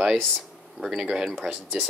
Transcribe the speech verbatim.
device, we're going to go ahead and press disable.